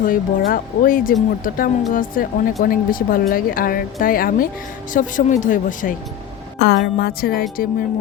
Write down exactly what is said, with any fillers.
হয়ে ভরা ওই যে মুহূর্তটা আমার কাছে অনেক অনেক বেশি ভালো লাগে, আর তাই আমি সবসময় ধুয়ে বসাই। আর মাছের আইটেমের